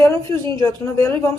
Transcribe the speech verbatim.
Um fiozinho de outra novela e vamos